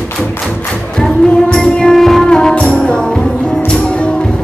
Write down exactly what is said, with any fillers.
(no speech)